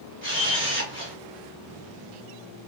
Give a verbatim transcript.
(no speech)